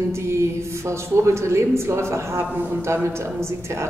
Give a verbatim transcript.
die verschwurbelte Lebensläufe haben und damit am Musiktheater